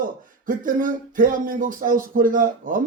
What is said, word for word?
그때는 대한민국 사우스코리아가